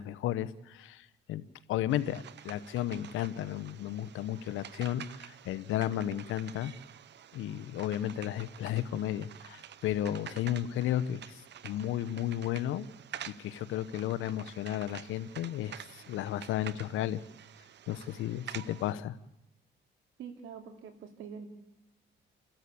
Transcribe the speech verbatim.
mejores. Obviamente la acción me encanta, me, me gusta mucho la acción, el drama me encanta y obviamente las de, las de comedia, pero si hay un género que es muy muy bueno y que yo creo que logra emocionar a la gente, es las basadas en hechos reales. No sé si, si te pasa. Sí, claro, porque pues te identificas